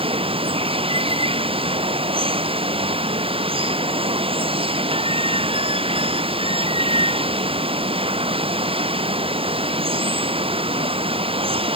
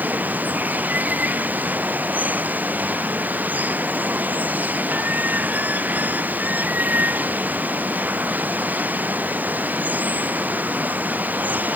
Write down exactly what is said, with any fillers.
(no speech)